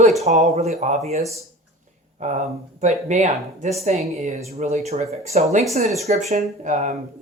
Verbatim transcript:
Really tall, really obvious. Um, but man, this thing is really terrific. So links in the description. Um,